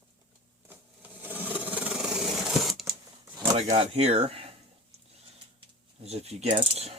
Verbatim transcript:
what I got here is, if you guessed,